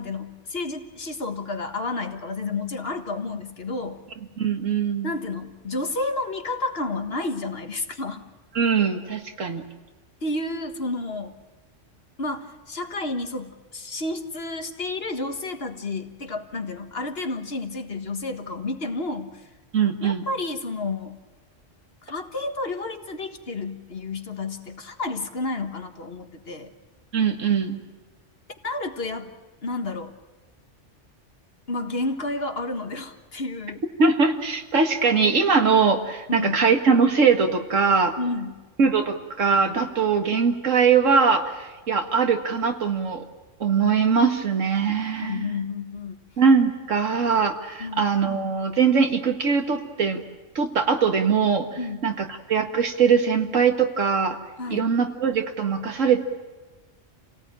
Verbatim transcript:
ていうの、政治思想とかが合わないとかは全然もちろんあるとは思うんですけど、うんうん、なんていうの、女性の味方感はないじゃないですか。うん、確かに。っていうそのまあ社会にそ進出している女性たちっていうか、なんていうの、ある程度の地位についてる女性とかを見ても、うんうん、やっぱりその家庭と両立できてるっていう人たちってかなり少ないのかなと思ってて、うんうん、ってなるとやなんだろう、まあ限界があるのではっていう。確かに今のなんか会社の制度とか、うん、風土とかだと限界はいやあるかなとも思いますね。うんうんうん、なんかあの全然育休取って取った後でも、うん、なんか活躍してる先輩とか、はい、いろんなプロジェクト任され